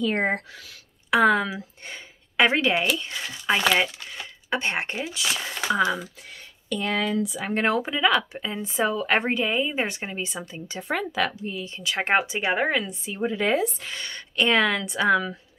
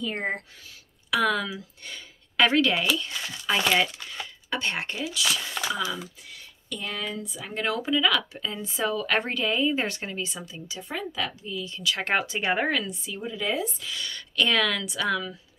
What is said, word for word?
Here, um, every day I get a package, um, and I'm going to open it up. And so every day there's going to be something different that we can check out together and see what it is. And, um,